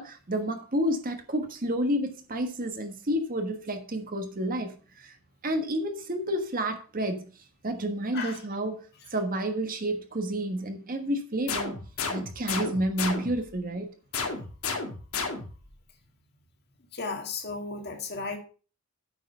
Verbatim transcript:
The makboos that cooked slowly with spices and seafood reflecting coastal life, and even simple flat breads that remind us how survival shaped cuisines and every flavor that carries memory. Beautiful, right? Yeah, so that's right.